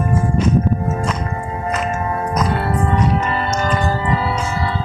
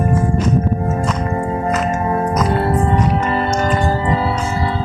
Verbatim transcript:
(no speech)